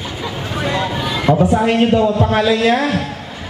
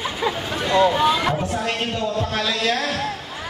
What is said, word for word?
O, basahin niyo daw ang pangalan niya.